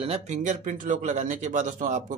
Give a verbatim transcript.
लेना है। Fingerprint lock लगाने के बाद दोस्तों आपको